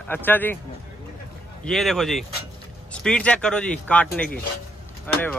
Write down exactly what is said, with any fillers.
अच्छा जी, ये देखो जी, स्पीड चेक करो जी काटने की। अरे वाह।